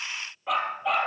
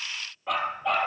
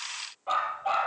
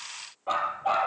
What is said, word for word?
(no speech)